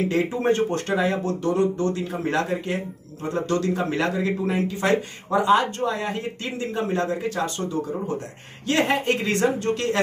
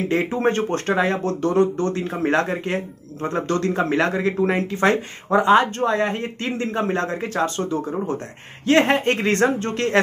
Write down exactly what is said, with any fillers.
Day to में जो poster आया वो दोनों दो दिन का मिला करके है, मतलब दो दिन का मिला करके दो सौ पचानवे, और आज जो आया है ये तीन दिन का मिला करके चार सौ दो करोड़ होता है। ये है एक रीजन जो कि